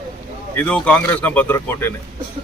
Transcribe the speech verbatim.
ಇದು ಕಾಂಗ್ರೆಸ್ನ ಭದ್ರಕೋಟೆನೆ.